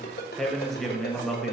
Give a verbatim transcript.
Heaven has given him a lovely